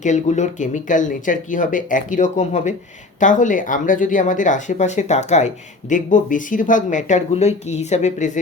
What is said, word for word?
কেলগুলোর chemical nature কী হবে, একই রকম হবে। তাহলে আমরা যদি আমাদের আশেপাশে তাকাই দেখব বেশিরভাগ ম্যাটারগুলোই কী হিসাবে প্রেজেন্ট